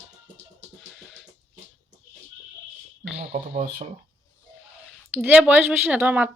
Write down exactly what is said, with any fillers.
কত বয়স হলো? দিদার বয়স বেশি না, তোমার